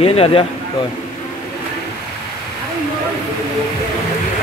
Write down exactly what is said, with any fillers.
Ini aja, tuh.